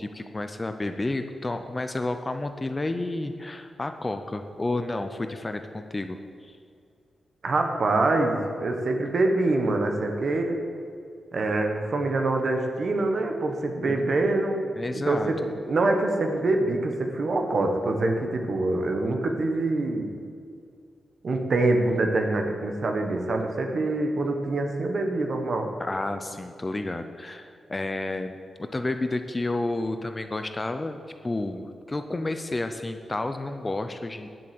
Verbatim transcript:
Tipo que começa a beber, então começa logo com a Montila e a Coca. Ou não, foi diferente contigo? Rapaz, eu sempre bebi, mano. É sempre é, família nordestina, né? O povo sempre bebendo. Então, eu Exato. sempre... não é que eu sempre bebi, que eu sempre fui um alcoólatra. Tô dizendo que, tipo, eu, eu nunca tive um tempo determinado que eu comecei a beber, sabe? Eu sempre, quando eu tinha assim, eu bebia normal. Ah, sim, tô ligado. É, outra bebida que eu também gostava, tipo, que eu comecei assim e tal, não gosto hoje